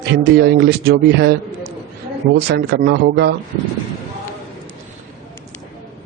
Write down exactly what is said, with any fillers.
हिंदी या इंग्लिश जो भी है वो सेंड करना होगा।